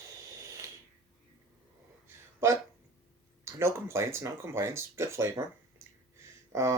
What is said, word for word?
But no complaints, no complaints. Good flavor. Um,